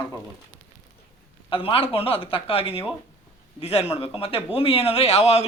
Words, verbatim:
ಮಾಡ್ಕೊಳ್ಬೋದು. ಅದು ಮಾಡಿಕೊಂಡು ಅದಕ್ಕೆ ತಕ್ಕ ಹಾಗೆ ನೀವು ಡಿಸೈನ್ ಮಾಡಬೇಕು. ಮತ್ತು ಭೂಮಿ ಏನಂದರೆ ಯಾವಾಗಲೂ